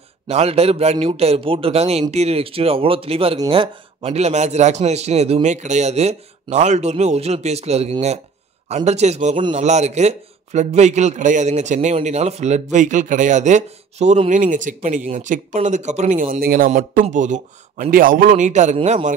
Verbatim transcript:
நாலு tyre brand new tyre போட்டிருக்காங்க. Interior exterior அவ்வளோ தெளிவாக இருக்குங்க. வண்டியில் மேட்ச் ஆக்சிடென்ட் எதுவுமே கிடையாது. நாலு டோருமே ஒரிஜினல் பேஸ்ட்டில் இருக்குங்க. அண்டர் சேஸ் கூட நல்லா இருக்குது. ஃப்ளட் வெஹிக்கிள் கிடையாதுங்க. சென்னை வண்டினால ஃப்ளட் வெஹிக்கிள் கிடையாது. ஷோரூம்லேயும் நீங்கள் செக் பண்ணிக்கோங்க. செக் பண்ணதுக்கப்புறம் நீங்கள் வந்தீங்கன்னா மட்டும் போதும். வண்டி அவ்வளோ நீட்டாக இருக்குங்க.